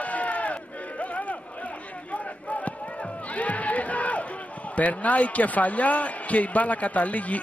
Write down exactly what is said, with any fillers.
Περνάει η κεφαλιά και η μπάλα καταλήγει